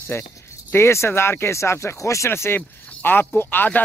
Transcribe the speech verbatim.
से तेईस हजार के हिसाब से खुश नसीब आपको आधा